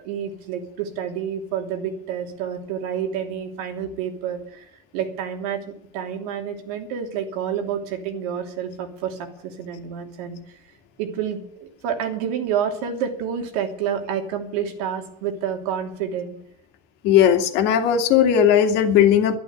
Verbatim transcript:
eat, like to study for the big test or to write any final paper. Like time man- time management is like all about setting yourself up for success in advance, and it will for and giving yourself the tools to accla- accomplish tasks with the confidence. Yes, and I've also realized that building a